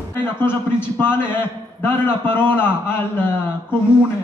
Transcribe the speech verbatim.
La cosa principale è dare la parola al comune